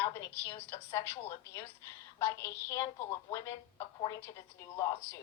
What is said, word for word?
now been accused of sexual abuse by a handful of women, according to this new lawsuit.